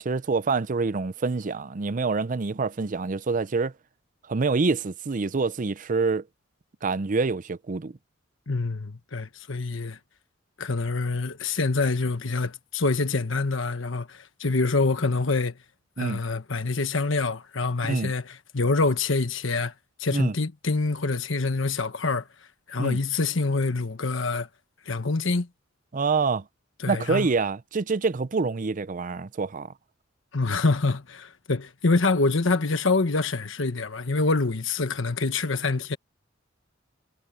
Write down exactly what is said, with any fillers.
其实做饭就是一种分享，你没有人跟你一块儿分享，就做菜其实很没有意思，自己做自己吃，感觉有些孤独。嗯，对，所以可能现在就比较做一些简单的啊，然后就比如说我可能会嗯呃买那些香料，然后买一嗯些牛肉切一切，切成嗯丁丁或者切成那种小块儿，然后嗯。一次性会卤个两公斤，哦，那对，然后可以啊，这这这可不容易，这个玩意儿做好。嗯，对，因为它我觉得它比较稍微比较省事一点吧，因为我卤一次可能可以吃个三天。